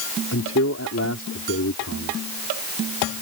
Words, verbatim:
until at last a day would come